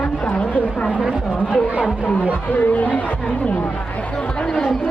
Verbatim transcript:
ชั้นสองคือคานชั้นสองคือคอนกรีตพื้นชั้นหนึ่ง